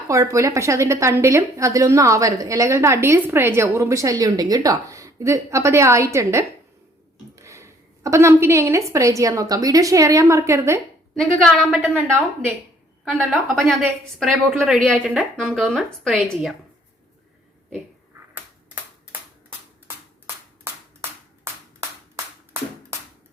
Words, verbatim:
കുഴപ്പമില്ല. പക്ഷെ അതിന്റെ തണ്ടിലും അതിലൊന്നും ആവരുത്. ഇലകളുടെ അടിയിൽ സ്പ്രേ ചെയ്യാം ഉറുമ്പ് ശല്യം ഉണ്ടെങ്കിൽ കേട്ടോ. ഇത് അപ്പൊ അത് ആയിട്ടുണ്ട്. അപ്പൊ നമുക്കിനി എങ്ങനെ സ്പ്രേ ചെയ്യാൻ നോക്കാം. വീഡിയോ ഷെയർ ചെയ്യാൻ മറക്കരുത്. നിങ്ങൾക്ക് കാണാൻ പറ്റുന്നുണ്ടാവും, ദേ കണ്ടല്ലോ. അപ്പൊ ഞാൻ ദേ സ്പ്രേ ബോട്ടിൽ റെഡി ആയിട്ടുണ്ട്. നമുക്കതൊന്ന് സ്പ്രേ ചെയ്യാം.